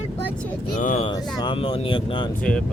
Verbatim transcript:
સામાન્ય જ્ઞાન છે.